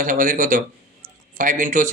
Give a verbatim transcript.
আমাদের কত five into